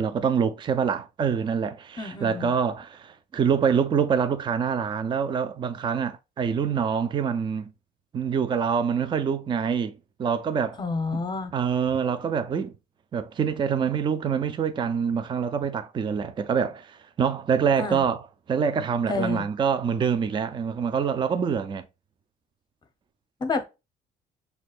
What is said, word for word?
เราก็ต้องลุกใช่เปล่าล่ะเออนั่นแหละอือฮึแล้วก็คือลุกไปลุกลุกไปรับลูกค้าหน้าร้านแล้วแล้วบางครั้งอะไอ้รุ่นน้องที่มันมันอยู่กับเรามันไม่ค่อยลุกไงเราก็แบบอ๋อเออเราก็แบบเฮ้ยแบบคิดในใจทำไมไม่ลุกทำไมไม่ช่วยกันบางครั้งเราก็ไปตักเตือนแหละแต่ก็แบบเนาะแรกๆก็อาแรกๆก็ทำแหละหลังๆเออก็เหมือนเดิมอีกแล้วเออมันก็เราเราก็เบื่อไงแล้วแบบ